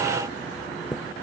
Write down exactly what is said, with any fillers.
(no speech)